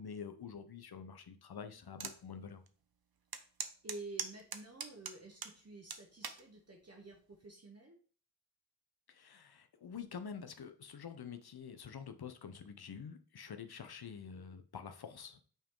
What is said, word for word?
Mais euh, aujourd'hui, sur le marché du travail, ça a beaucoup moins de valeur. Et maintenant, euh, est-ce que tu es satisfait de ta carrière professionnelle? Oui, quand même, parce que ce genre de métier, ce genre de poste comme celui que j'ai eu, je suis allé le chercher euh, par la force.